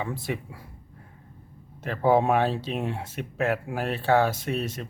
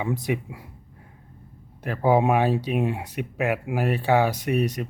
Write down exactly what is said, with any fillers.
สามสิบแต่พอมาจริงๆสิบแปดนาฬิกาสี่สิบ